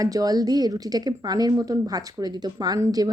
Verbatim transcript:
জল দিয়ে রুটিটাকে পানের মতন ভাঁজ করে দিত। পান যেভাবে